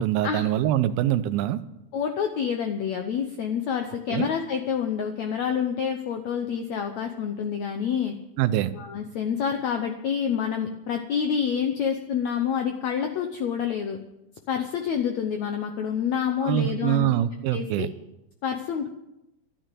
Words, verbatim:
ఉంటుందా? ఆ! దానివల్ల ఏమన్నా ఇబ్బందుంటుందా? ఫోటో తీయదండి. అవి సెన్సార్స్. ఓకే. కెమెరాస్ అయితే ఉండవు. కెమెరాలుంటే ఫోటోలు తీసే అవకాశం ఉంటుంది గానీ, అదే. ఆహ్, సెన్సార్ కాబట్టి మనం ప్రతీదీ ఏం చేస్తున్నామో అది కళ్ళతో చూడలేదు. స్పర్శ చెందుతుంది. మనం అక్కడ ఉన్నామో లేదో ఆహా! అని ఓకే. ఓకే. చెప్పేసి స్పర్శ